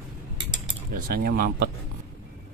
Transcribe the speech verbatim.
biasanya mampet.